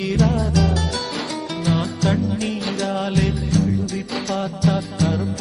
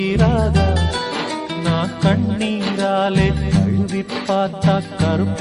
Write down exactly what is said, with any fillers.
கண்ணீராலே தழுவி பார்த்தா கருப்பு